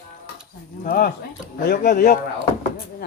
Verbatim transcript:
Đó, ayok ya, ayok.